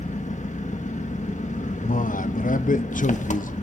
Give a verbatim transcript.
My rabbit chokies.